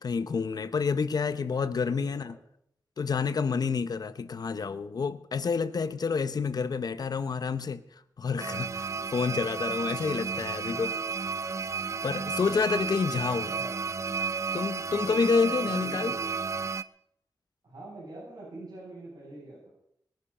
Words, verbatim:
कहीं घूमने, पर अभी क्या है कि बहुत गर्मी है ना, तो जाने का मन ही नहीं कर रहा कि कहाँ जाऊँ। वो ऐसा ही लगता है कि चलो एसी में घर पे बैठा रहूँ आराम से और फोन चलाता रहूँ, ऐसा ही लगता है अभी तो। पर सोच रहा था कि कहीं जाऊँ। तुम तुम कभी गए थे नैनीताल? हाँ मैं गया था ना, तीन चार महीने पहले ही गया था।